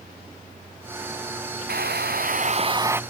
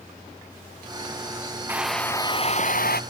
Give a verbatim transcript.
(no speech)